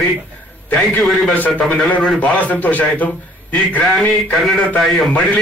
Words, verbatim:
Thank you very much sir. ತಮ್ಮ ನೆಲ ನೋಡಿ ಬಹಳ ಸಂತೋಷ ಆಯ್ತು. ಈ ಗ್ರಾಮಿ ಕನ್ನಡ ತಾಯಿಯ ಮಡಿಲಿ